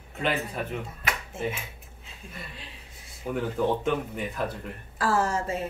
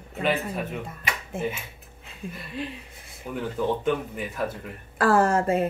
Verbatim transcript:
블라인드 자주. 네. 네. 오늘은 또 어떤 분의 자주를? 아, 네.